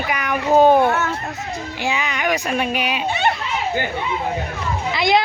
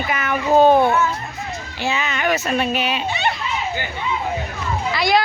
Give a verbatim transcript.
Kawu. Ya, wis senenge. Ayo